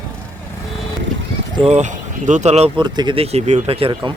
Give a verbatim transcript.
তো দোতলা উপর থেকে দেখি ভিউটা কিরকম।